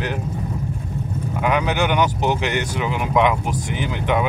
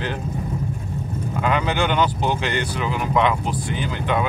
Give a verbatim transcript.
mesmo. Ah, é melhor não se pôr, que é esse jogando barro por cima e tal.